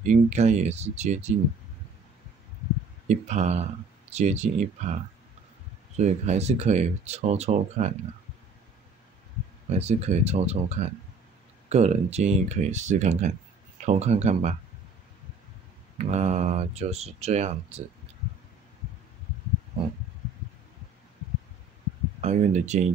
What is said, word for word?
应该也是接近一趴，接近一趴，所以还是可以抽抽看啊，还是可以抽抽看。个人建议可以试看看，抽看看吧。那就是这样子。哦，阿苑的建议。